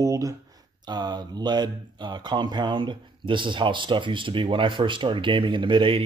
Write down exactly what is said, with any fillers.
old uh, lead uh, compound. This is how stuff used to be when I first started gaming in the mid eighties.